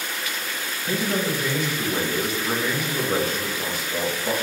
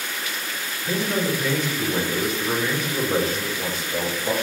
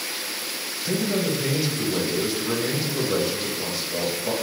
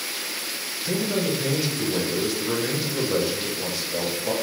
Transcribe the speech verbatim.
Painted on the painting of the window is the remains of a legend that once fell